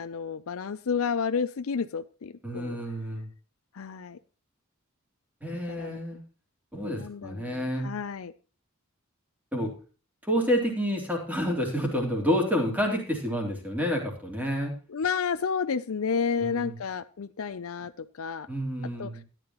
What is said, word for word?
あの、バランスが悪すぎるぞっていう、うーこん。うはい。へだから、え、どうですかなんだろうな、ね。はい。でも、強制的にシャットアウトしようと思っても、どうしても浮かんできてしまうんですよね、なんかふとね。まあ、そうですね。なんうん。か見たいなとか、うんうあと、ん。